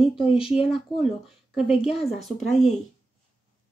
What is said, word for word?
și el acolo, că veghează asupra ei.